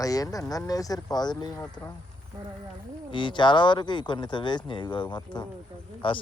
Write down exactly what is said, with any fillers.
అవి ఏంటి అన్నీ వేసారు పాదులు మొత్తం. ఈ చాలా వరకు కొన్ని తవ్వేసినాయి మొత్తం.